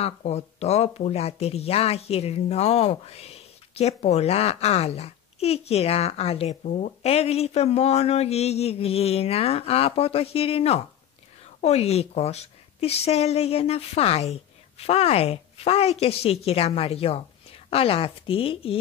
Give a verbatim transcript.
κοτόπουλα, τυριά, χοιρινό και πολλά άλλα. Η κυρά Αλεπού έγλυφε μόνο λίγη γλίνα από το χοιρινό. Ο Λύκος της έλεγε να φάει. «Φάε, φάε κι εσύ, κυρά Μαριό», αλλά αυτή